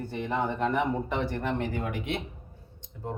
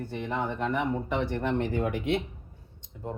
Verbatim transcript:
செய்யலாம். அதுக்கான முட்டை வச்சுக்கலாம் மெதுவடைக்கு. இப்போ